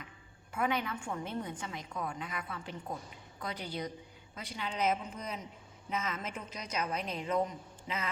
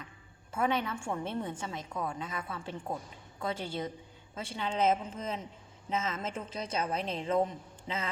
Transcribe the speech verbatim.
เพราะในน้ำฝนไม่เหมือนสมัยก่อนนะคะความเป็นกรดก็จะเยอะเพราะฉะนั้นแล้วเพื่อนๆนะคะแม่ตุ๊กจะเอาไว้ในร่มนะคะ